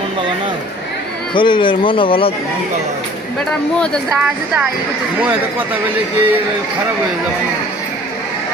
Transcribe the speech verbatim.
খলিলের মনে ভালো বেটার মুখ তো যা আছে তাই মুখ কথা বলে কি খারাপ হয়ে যাবে